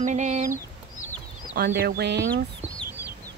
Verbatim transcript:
coming in on their wings.